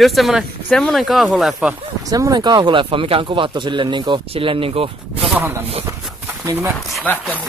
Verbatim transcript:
Just semmonen, semmonen kauhuleffa, semmonen kauhuleffa, mikä on kuvattu silleen niinku, silleen niinku, katohan tänne. Niinku me lähtee